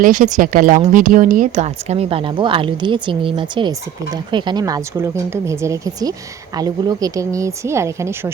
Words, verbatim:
চলে এসেছি একটা লং ভিডিও নিয়ে। তো আজকে আমি বানাবো আলু দিয়ে চিংড়ি মাছের রেসিপি। দেখো এখানে মাছগুলো কিন্তু ভেজে রেখেছি, আলুগুলো কেটে নিয়েছি, আর এখানে